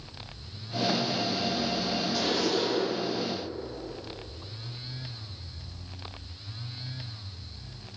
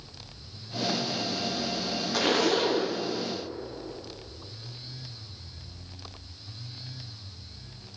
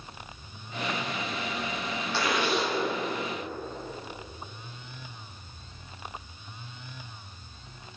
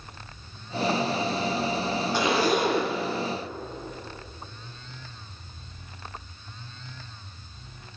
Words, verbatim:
(no speech)